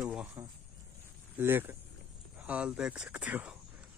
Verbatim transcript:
वहाँ लेकर हाल देख सकते हो।